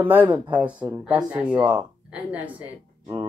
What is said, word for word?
A moment person. That's, that's who you it. are. And that's it. Mm.